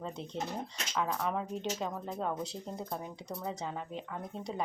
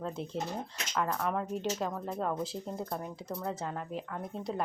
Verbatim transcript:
তোমরা দেখে নিও। আর আমার ভিডিও কেমন লাগে অবশ্যই কিন্তু কমেন্টে তোমরা জানাবে। আমি কিন্তু